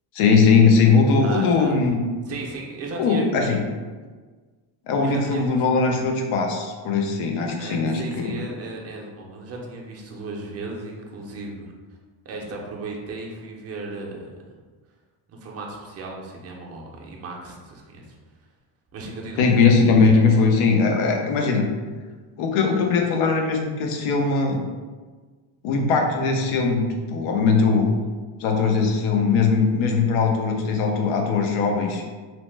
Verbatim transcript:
Sim, sim, sim. O do, o do, Ah, sim, sim, eu já tinha. o, assim, é o Eu já único tinha filme do visto. Nolan, acho eu, de espaço. Por isso, sim, acho que sim, É, acho sim, sim, que. é, é, é de Nolan. Já tinha visto duas vezes, inclusive esta aproveitei e fui ver eh, no formato especial no cinema ou IMAX, não sei se conheces. Mas sim, continua. Sim, conheço também, também foi, sim. É, é, imagina, o que, o que eu queria falar era mesmo que esse filme, o impacto desse filme, tipo, obviamente o- os atores desse filme, mesmo, mesmo para a altura, tu tens auto- atores jovens